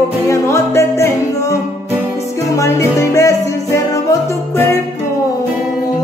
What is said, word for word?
Que ya no te tengo, es que un maldito imbécil se robó tu cuerpo.